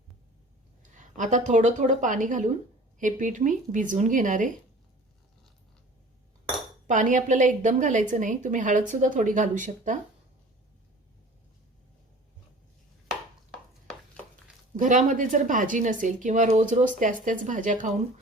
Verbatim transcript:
आता थोडं थोडं पाणी घालून हे पीठ मी भिजवून घेणार आहे। पाणी आपल्याला एकदम घालायचं नाही, तुम्ही हळद सुद्धा थोडी घालू शकता। घरामध्ये जर भाजी नसेल किंवा रोज रोज त्याच त्याच भाज्या खाऊन